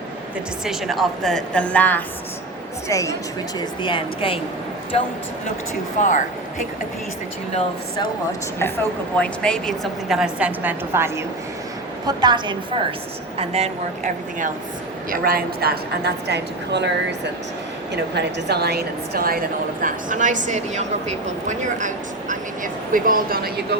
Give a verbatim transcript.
the decision of the, the last stage, which is the end game. Don't look too far. Pick a piece that you love so much, yeah. a focal point. Maybe it's something that has sentimental value. Put that in first, and then work everything else yeah. around that. And that's down to colours and, you know, kind of design and style and all of that. And I say to younger people, when you're out, I mean, if we've all done it, you go